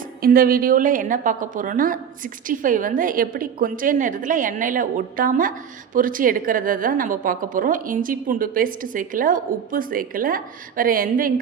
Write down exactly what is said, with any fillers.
இந்த வீடியோவில் என்ன பார்க்க போகிறோன்னா சிக்ஸ்டி ஃபைவ் வந்து எப்படி கொஞ்ச நேரத்தில் எண்ணெயில் ஒட்டாமல் பொரிச்சு எடுக்கிறத தான் நம்ம பார்க்க போகிறோம். இஞ்சி பூண்டு பேஸ்ட்டு சேர்க்கல, உப்பு சேர்க்கல, வேறு எந்த